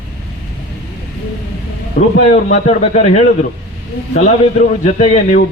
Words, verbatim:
ರೂಪಾಯಿ ಅವ್ರು ಮಾತಾಡ್ಬೇಕಾದ್ರೆ ಹೇಳಿದ್ರು, ಕಲಾವಿದ್ರ ಜೊತೆಗೆ ನೀವು